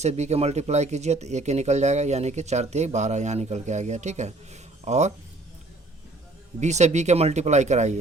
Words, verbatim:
से बी के मल्टीप्लाई कीजिए तो ए के निकल जाएगा, यानी कि चार तेईस बारह यहाँ निकल के आ गया। ठीक है, और बी से बी के मल्टीप्लाई कराइए